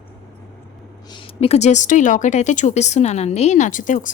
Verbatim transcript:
మీకు జస్ట్ ఈ లాకెట్ అయితే చూపిస్తున్నానండి, నచ్చితే ఒకసారి